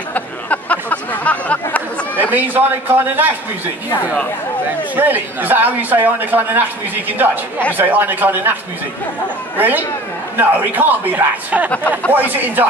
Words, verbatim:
It means eine kleine Nachtmusik. Really? Is that how you say eine kleine Nachtmusik in Dutch? You say eine kleine Nachtmusik. Really? No, it can't be that. What is it in Dutch?